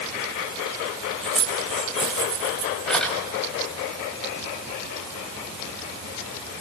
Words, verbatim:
(no speech)